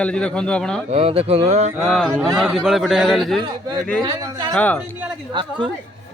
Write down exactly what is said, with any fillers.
चलछि देखंतु आपण हां देखंतु हां हमर दीपावली पेटे चलछि हां आखु